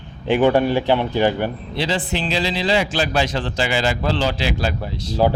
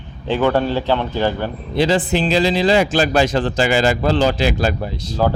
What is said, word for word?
এই গরুটা নিলে কেমন কি রাখবেন? এটা সিঙ্গেলে নিলে এক লাখ বাইশ হাজার টাকায় রাখবো, লটে এক লাখ বাইশ। লটে